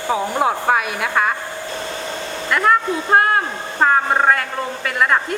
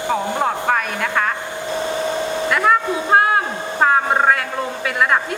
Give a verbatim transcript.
ของหลอดไฟนะคะและถ้าครูเพิ่มความแรงลมเป็นระดับที่